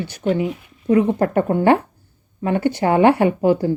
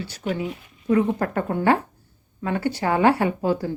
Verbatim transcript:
ఉంచుకొని పురుగు పట్టకుండా మనకు చాలా హెల్ప్ అవుతుంది.